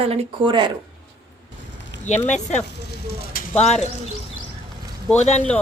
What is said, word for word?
చేయాలని కోరారు. MSF bar బోధన్లో